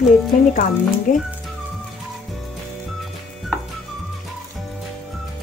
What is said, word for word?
Plate में निकाल लेंगे।